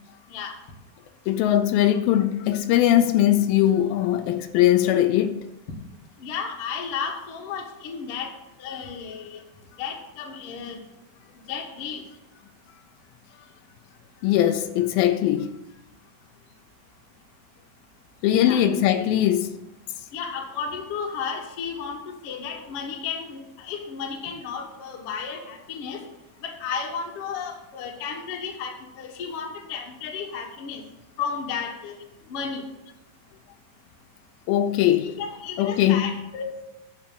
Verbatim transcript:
Yeah. It was very good experience. Means you uh, experienced it. Yeah, I laughed so much in that uh, that com- uh, that read. Yes, exactly. Really, Yeah, exactly is. yeah. According to her, she want to say that money can, if money cannot uh, buy a happiness, but I want to uh, uh, temporary happiness. She want a temporary happiness from that uh, money. She Okay. can even a Okay. sad.